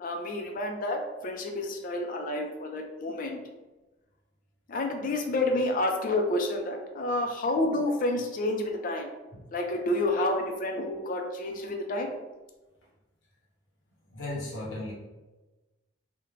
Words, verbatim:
uh, me remind that friendship is still alive for that moment. And this made me ask you a question that uh, how do friends change with time? Like, do you have any friend who got changed with time? Well, certainly.